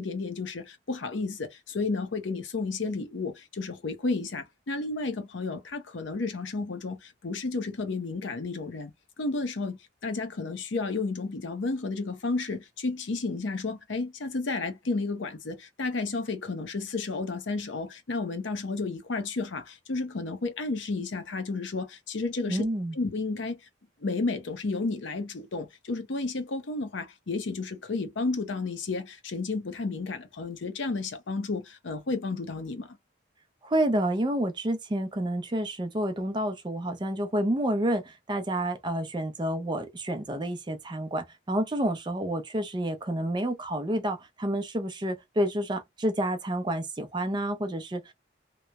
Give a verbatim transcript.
点点就是不好意思，所以呢会给你送一些礼物，就是回馈一下。那另外一个朋友，他可能日常生活中不是就是特别敏感的那种人，更多的时候大家可能需要用一种比较温和的这个方式去提醒一下说，哎，下次再来订了一个馆子，大概消费可能是四十欧到三十欧，那我们到时候就一块儿去哈，就是可能会暗示一下他，就是说其实这个事情并不应该每每总是由你来主动，就是多一些沟通的话，也许就是可以帮助到那些神经不太敏感的朋友。你觉得这样的小帮助，呃，会帮助到你吗？会的，因为我之前可能确实作为东道主，好像就会默认大家呃选择我选择的一些餐馆，然后这种时候我确实也可能没有考虑到他们是不是对这家这家餐馆喜欢呐、或者是